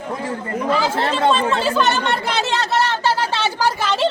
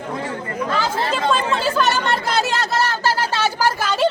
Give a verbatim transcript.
આજ સુધી કોઈ પોલીસ વાળા મારી ગાડી આગળ આવતા નતા, આજ મારી ગાડી